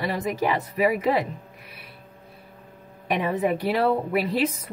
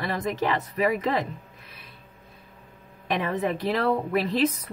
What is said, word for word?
And I was like, yes, very good. And I was like, you know, when he